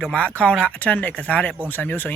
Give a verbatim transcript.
တော့မှအကောင့်ထားအထက်နဲ့ကစားတဲ့ပုံစံမျိုးဆို